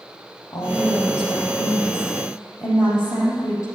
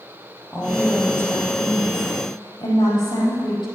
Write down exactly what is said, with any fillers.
All the roads are closed, and now San Cruz